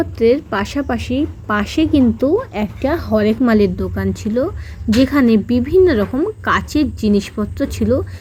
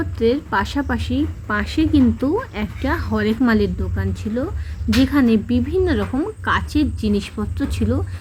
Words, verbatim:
পত্রের পাশাপাশি পাশে কিন্তু একটা হরেক মালের দোকান ছিল, যেখানে বিভিন্ন রকম কাচের জিনিসপত্র ছিল,